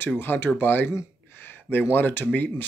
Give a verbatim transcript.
to Hunter Biden. They wanted to meet in